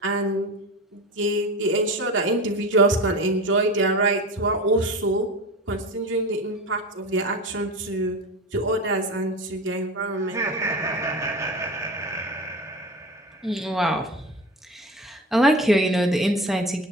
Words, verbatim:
and they they ensure that individuals can enjoy their rights while also considering the impact of their action to to others and to their environment. Mm, wow. I like your, you know, the insights you